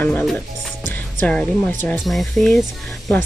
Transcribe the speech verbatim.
on my lips. So I already moisturized my face, plus